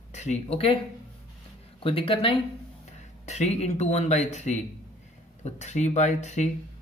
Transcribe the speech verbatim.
Three. Okay, कोई दिक्कत नहीं। Three into one by three, तो थ्री बाई थ्री